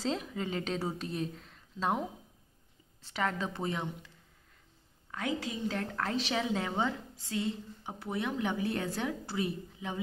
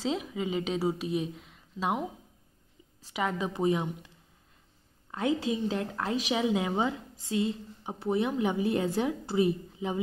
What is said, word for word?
से रिलेटेड होती है। Now start the poem. I think that I shall never see a poem lovely as a tree. Lovely